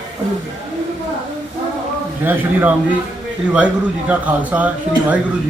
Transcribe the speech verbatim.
ਜੈ ਸ਼੍ਰੀ ਰਾਮ ਜੀ। ਸ਼੍ਰੀ ਵਾਹਿਗੁਰੂ ਜੀ ਕਾ ਖਾਲਸਾ, ਸ਼੍ਰੀ ਵਾਹਿਗੁਰੂ ਜੀ